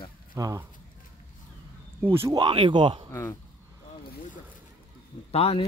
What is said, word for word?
啊，五十万一个。嗯。打你。